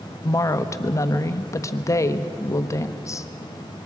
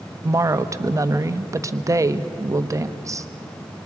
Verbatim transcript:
tomorrow to the nunnery, but today we'll dance.